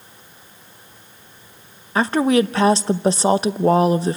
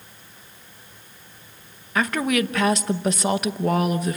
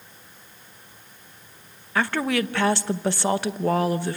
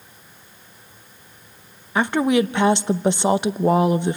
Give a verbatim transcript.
After we had passed the basaltic wall of the